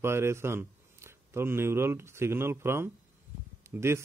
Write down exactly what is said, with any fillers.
inspiration. So neural signal from this